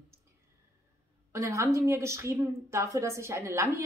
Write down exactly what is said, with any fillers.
Und dann haben die mir geschrieben, dafür, dass ich eine langjährige